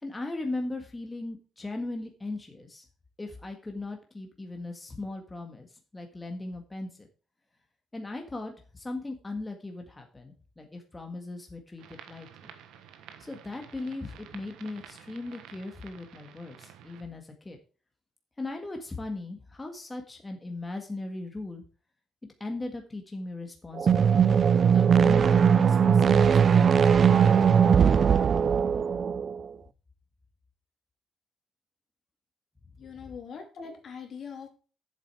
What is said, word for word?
And I remember feeling genuinely anxious if I could not keep even a small promise, like lending a pencil. And I thought something unlucky would happen, like if promises were treated lightly. So that belief it made me extremely careful with my words, even as a kid. And I know it's funny how such an imaginary rule it ended up teaching me responsibility without even explicitly. You know what? That idea of